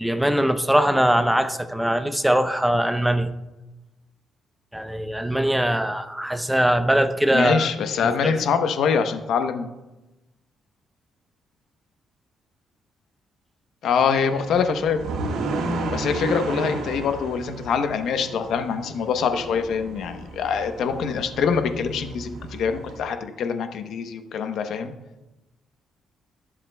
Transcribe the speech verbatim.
اليابان، انا بصراحه انا انا عكسك، انا نفسي اروح آه، المانيا. يعني المانيا حاسسها بلد كده ماشي، بس ألمانيا دي مختلفه. صعبة شوية عشان تتعلم. اه هي مختلفة شوية. بس هي الفكرة كلها انت ايه برضه لازم تتعلم ألماني عشان تروح تتعامل مع الناس، الموضوع صعب شوية فاهم يعني. انت ممكن عشان تقريبا ما بيتكلمش انجليزي، ممكن في اليابان ممكن تلاقي حد بيتكلم معاك انجليزي والكلام ده فاهم.